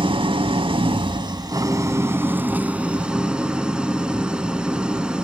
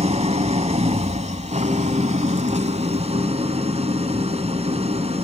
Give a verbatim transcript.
(no speech)